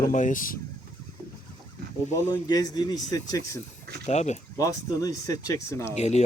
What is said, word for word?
Mayıs. O balığın gezdiğini hissedeceksin. Tabii. Bastığını hissedeceksin abi. Geliyor.